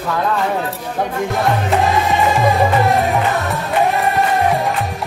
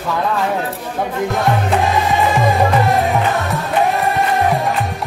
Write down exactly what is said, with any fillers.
खाड़ा है सब